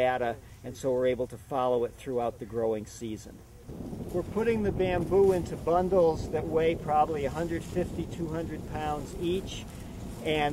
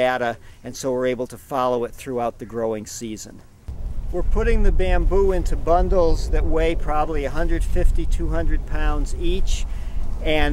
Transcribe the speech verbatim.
data, and so we're able to follow it throughout the growing season. We're putting the bamboo into bundles that weigh probably one hundred fifty, two hundred pounds each, and